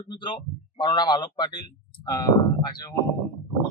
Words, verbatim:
મિત્રો, મારું નામ આલોક પાટીલ. આજે હું